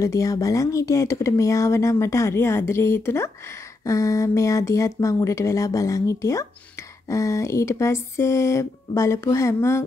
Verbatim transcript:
දිහා බලන් හිටියා. එතකොට මෙයාව නම් මට හරි ආදරේ හිතුණා. මෙයා දිහාත් මං උඩට වෙලා බලන් හිටියා. ඊට පස්සේ බලපු හැම